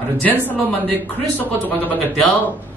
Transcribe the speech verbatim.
Ano dyan sa Lomande, Kristo ko tukang kapag